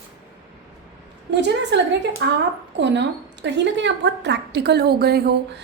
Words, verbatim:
मुझे ना ऐसा लग रहा है कि आपको ना कहीं ना कहीं आप बहुत प्रैक्टिकल हो गए हो